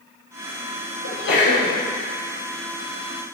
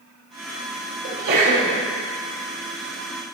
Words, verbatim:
(no speech)